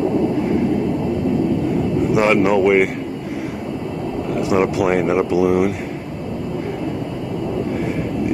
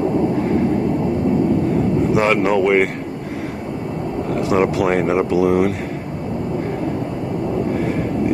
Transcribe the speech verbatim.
Not, no way. That's not a plane, not a balloon.